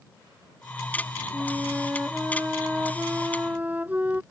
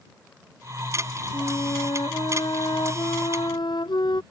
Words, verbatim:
(no speech)